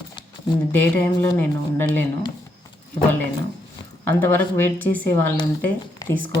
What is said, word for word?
Day టైంలో నేను ఉండలేను, ఇవ్వలేను. అంతవరకు వెయిట్ చేసే వాళ్ళు ఉంటే తీసుకో.